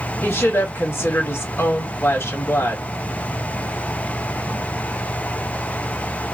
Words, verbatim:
he should have considered his own flesh and blood.